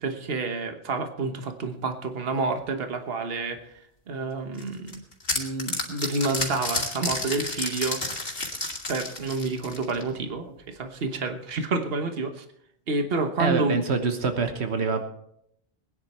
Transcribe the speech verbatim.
perché fa appunto fatto un patto con la morte per la quale um, rimandava la morte del figlio per non mi ricordo quale motivo, okay, sarò sincero, non ricordo quale motivo, e però quando... Eh, penso giusto perché voleva